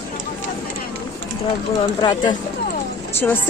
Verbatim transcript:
Треба було брати чи